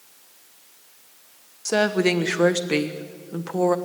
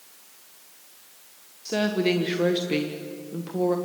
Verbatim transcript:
Serve with English roast beef and pour